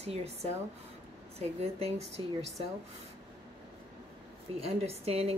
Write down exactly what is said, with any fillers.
to yourself. Say good things to yourself. Be understanding